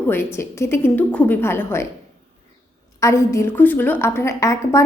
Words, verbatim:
হয়েছে, খেতে কিন্তু খুবই ভালো হয়। আর এই দিলখুশগুলো আপনারা একবার